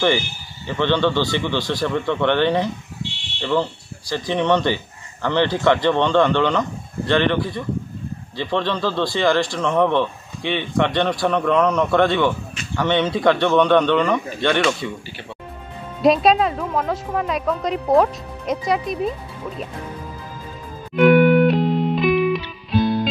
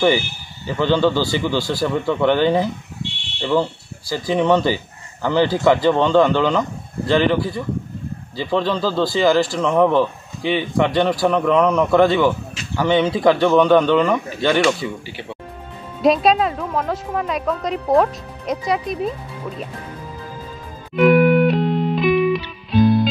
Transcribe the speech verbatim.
एपर्यंत दोषी को दोषी साबित करा एवं से निमंते आम ये कार्य बंद आंदोलन जारी रखीचु। जेपर्यंत दोषी अरेस्ट न हो कि कार्यानुष्ठान ग्रहण न करा जिवो आम एमती कार्य बंद आंदोलन जारी रखिबु। Dhenkanal Manoj Kumar Nayak report H R TV Odia.